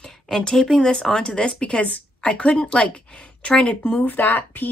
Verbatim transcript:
and taping this onto this because I couldn't, like, trying to move that piece